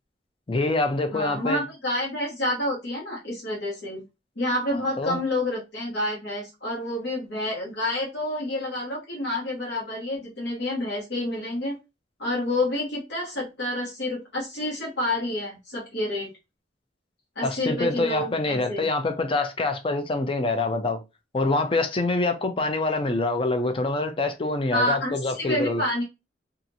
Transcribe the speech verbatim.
घी आप देखो यहाँ हाँ, पे। वहां पे गाय भैंस ज्यादा होती है ना, इस वजह से यहाँ पे हाँ बहुत तो कम लोग रखते हैं गाय भैंस। और वो भी भै, गाय तो ये लगा लो कि ना के बराबर ही है, जितने भी हैं भैंस के ही मिलेंगे। और वो भी कितना, सत्तर अस्सी रुपये, अस्सी से पार ही है सबके रेट। अस्सी अस्सी रुपए पे तो किलो यहाँ पे नहीं रहता, ऐसे। यहाँ पे पचास के आसपास ही समथिंग रह रहा है, बताओ। और वहां पे अस्सी में भी आपको पानी वाला मिल रहा होगा लगभग, थोड़ा मतलब टेस्ट वो नहीं हाँ, आएगा आपको जो आप अस्सी फील में भी करोगे। पानी।